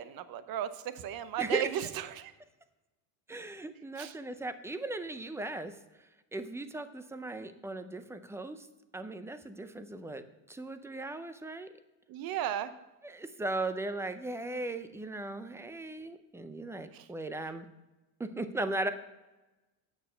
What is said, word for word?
And I'm like, girl, it's six a m. My day just started. Nothing is happening. Even in the U S, if you talk to somebody on a different coast, I mean, that's a difference of what, two or three hours, right? Yeah. So they're like, hey, you know, hey. And you're like, wait, I'm I'm not